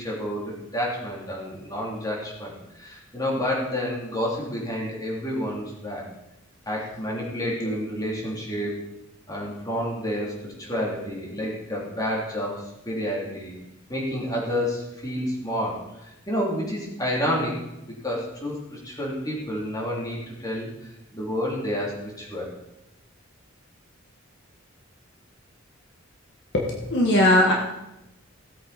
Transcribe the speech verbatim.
about detachment and non-judgment. You know, but then gossip behind everyone's back, act manipulative in relationship, and flaunt their spirituality like a badge of superiority, making others feel small. You know, which is ironic because true spiritual people never need to tell the world they are spiritual. Yeah,